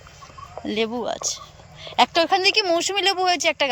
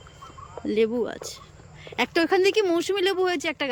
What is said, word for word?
লেবু আছে একটা, ওখান থেকে মৌসুমি লেবু হয়েছে একটা